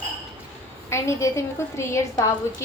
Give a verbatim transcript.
and ఇదైతే మీకు three years బాబుకి